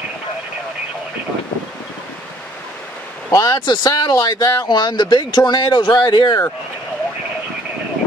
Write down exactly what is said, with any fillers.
Well, that's a satellite, that one. The big tornado's right here.